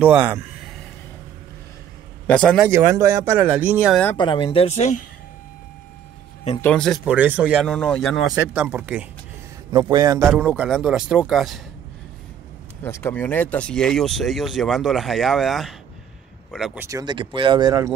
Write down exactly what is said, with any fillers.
a, las anda llevando allá para la línea, ¿verdad? Para venderse. Entonces por eso ya no, no, ya no aceptan, porque no puede andar uno calando las trocas, las camionetas, y ellos, ellos llevándolas allá, ¿verdad? Por la cuestión de que puede haber algún